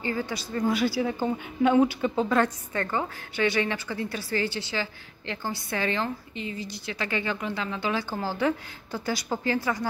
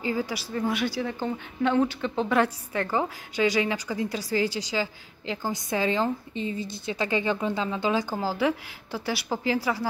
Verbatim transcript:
I Wy też sobie możecie taką nauczkę pobrać z tego, że jeżeli na przykład interesujecie się jakąś serią i widzicie, tak jak ja oglądam na dole komody, to też po piętrach na